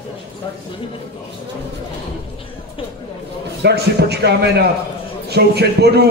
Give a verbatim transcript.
Tak si počkáme na součet bodů.